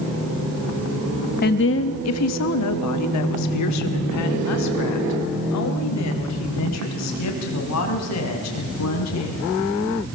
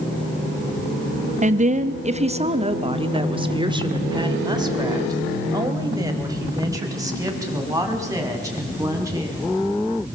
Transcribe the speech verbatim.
And then, if he saw nobody that was fiercer than Paddy Muskrat, only then would he venture to skip to the water's edge and plunge in.